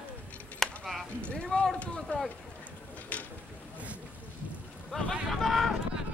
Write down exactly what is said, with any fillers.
Viva Ortuosa!